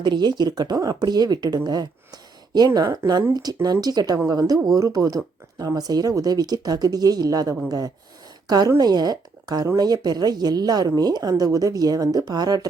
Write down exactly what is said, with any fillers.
மாதிரியே இருக்கட்டும், அப்படியே விட்டுடுங்க. ஏன்னா நன்றி நன்றி கெட்டவங்க வந்து ஒருபோதும் நாம் செய்கிற உதவிக்கு தகுதியே இல்லாதவங்க. கருணையை கருணையை பெற எல்லாருமே அந்த உதவியை வந்து பாராட்டுற